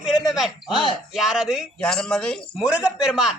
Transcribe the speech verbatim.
பிறந்தவன் யாரது? யாரது? முருகப்பெருமான்.